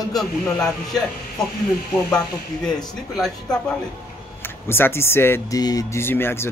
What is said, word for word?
Gangou dans la richesse, faut qu'il même prend bâton qui verse, puis la chita parler. Vous satisfait des des humains